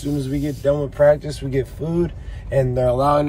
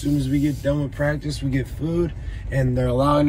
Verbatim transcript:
As soon as we get done with practice, we get food, and they're allowing